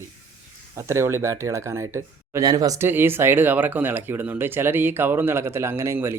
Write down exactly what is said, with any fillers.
അത്രയേ ഉള്ളൂ ബാറ്ററി ഇളക്കാനായിട്ട്. അപ്പോൾ ഞാൻ ഫസ്റ്റ് ഈ സൈഡ് കവറൊക്കെ ഒന്ന് ഇളക്കി വിടുന്നുണ്ട്. ചിലർ ഈ കവറൊന്നും ഇളക്കത്തില്ല, അങ്ങനെയും വലിക്കും.